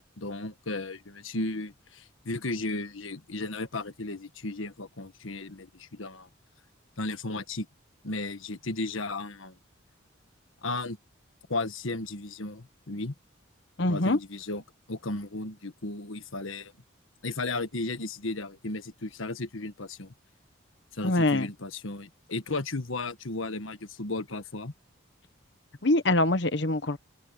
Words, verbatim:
Donc, euh, je me suis, vu que je, je, je n'avais pas arrêté les études, j'ai une fois continué mes études dans, dans l'informatique, mais j'étais déjà en, en troisième division, oui, troisième Mhm. division au Cameroun. Du coup, il fallait, il fallait arrêter. J'ai décidé d'arrêter, mais c'est toujours, ça reste toujours une passion. Ça reste toujours Ouais. une passion. Et toi, tu vois, tu vois les matchs de football parfois? Oui, alors moi j'ai j'ai mon conjoint.